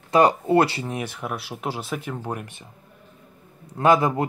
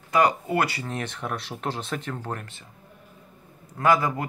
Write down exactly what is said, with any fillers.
Это очень не есть хорошо. Тоже с этим боремся. Надо будет